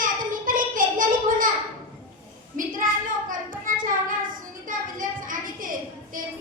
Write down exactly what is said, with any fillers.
आता मी पण एक वैज्ञानिक होणार. मित्रांनो, कल्पना चावला, सुनीता विल्यम्स आणि ते